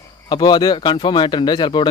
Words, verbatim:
അപ്പോൾ അത് കൺഫേം ആയിട്ടുണ്ട്. ചിലപ്പോൾ